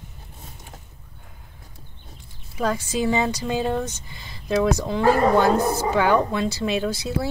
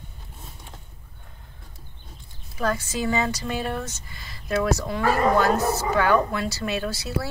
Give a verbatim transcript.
Black Sea Man tomatoes. There was only one sprout, one tomato seedling.